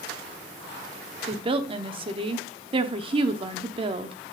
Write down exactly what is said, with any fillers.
was built in a city, therefore he would learn to build.